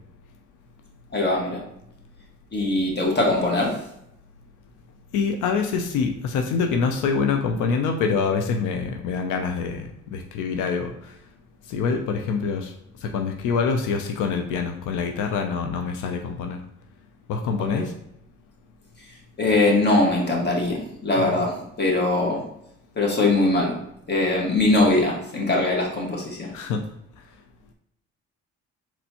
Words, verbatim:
Ahí va, mira. ¿Y te gusta componer? Y a veces sí, o sea, siento que no soy bueno componiendo, pero a veces me, me dan ganas de, de escribir algo. Sí, igual, por ejemplo, yo- o sea, cuando escribo algo sí o sí con el piano, con la guitarra no, no me sale componer. ¿Vos componés? Eh, no, me encantaría, la verdad, pero, pero soy muy malo. Eh, mi novia se encarga de las composiciones.